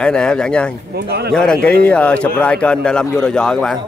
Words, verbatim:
Đây nè bạn nha. Nhớ đăng ký uh, subscribe kênh Đại Lâm Vua Đồ Giò các bạn.